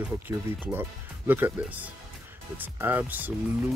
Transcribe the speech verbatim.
Hook your vehicle up. Look at this. It's absolutely